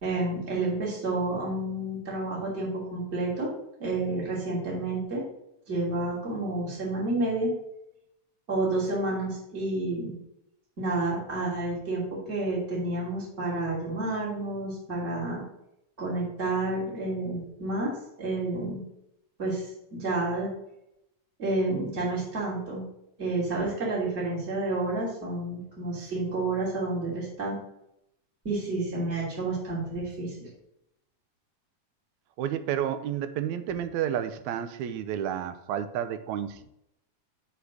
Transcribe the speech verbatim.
Em, él empezó un trabajo a tiempo completo eh, recientemente, lleva como semana y media o dos semanas y nada, al tiempo que teníamos para llamarnos, para conectar eh, más, eh, pues ya, eh, ya no es tanto. Eh, sabes que la diferencia de horas son como cinco horas a donde él está y sí, se me ha hecho bastante difícil. Oye, pero independientemente de la distancia y de la falta de coincidencia,